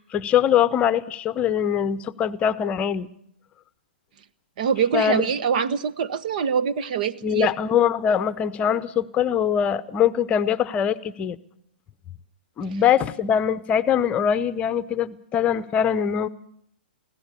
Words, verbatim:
في الشغل وأغمى عليه في الشغل لإن السكر بتاعه كان عالي. هو بياكل فمش حلويات أو عنده سكر أصلًا والّا هو بياكل حلويات كتير؟ لأ هو ما ك ما كانش عنده سكر، هو ممكن كان بياكل حلويات كتير. بس بقى من ساعتها من قريب يعني كده ابتدى فعلًا إن هو